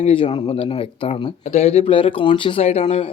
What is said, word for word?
Language കാണുമ്പോൾ തന്നെ വ്യക്തമാണ്. അതായത് പ്ലെയർ കോൺഷ്യസ് ആയിട്ടാണ്